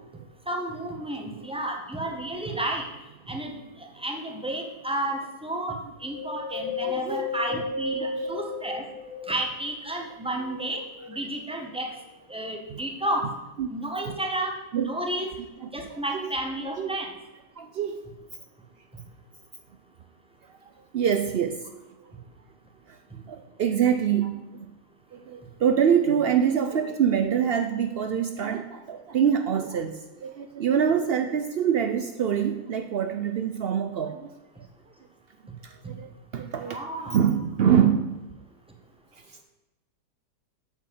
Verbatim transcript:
some movements, yeah, you are really right. And it, and the break are so important. Whenever I feel too stressed, I take a one day digital dex, uh, detox. No Instagram, no reels, just my family or friends. Yes, yes, exactly. Totally true, and this affects mental health because we start doubting ourselves. Even our self esteem reduces slowly, like water dripping from a cup. Yeah.